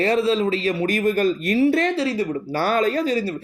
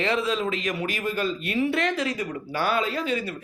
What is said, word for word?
தேர்தலுடைய முடிவுகள் இன்றே தெரிந்துவிடும், நாளையே தெரிந்துவிடும்.